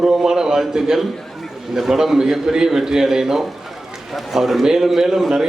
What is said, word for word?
பூர்வமான வாழ்த்துக்கள். இந்த படம் மிகப்பெரிய வெற்றி அடையணும். அவர் மேலும் மேலும் நிறைய